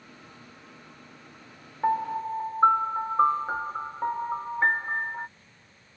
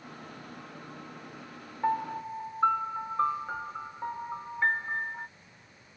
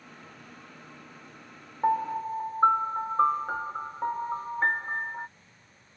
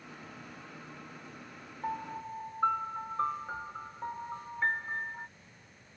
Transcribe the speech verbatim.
(no speech)